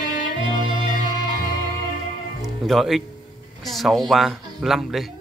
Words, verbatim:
G X sáu ba lăm D.